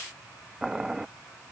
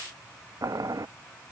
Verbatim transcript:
(no speech)